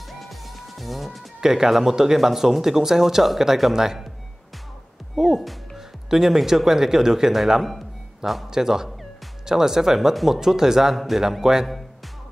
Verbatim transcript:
Đó. Kể cả là một tựa game bắn súng thì cũng sẽ hỗ trợ cái tay cầm này. uh. Tuy nhiên mình chưa quen cái kiểu điều khiển này lắm. Đó, chết rồi. Chắc là sẽ phải mất một chút thời gian để làm quen.